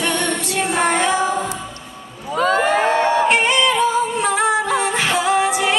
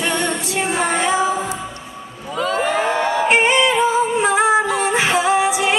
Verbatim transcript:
듣지 마요.